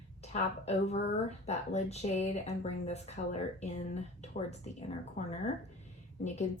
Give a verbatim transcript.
tap over that lid shade and bring this color in towards the inner corner. And you can